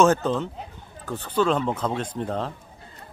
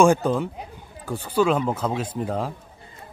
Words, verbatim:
했던 그 숙소를 한번 가보겠습니다.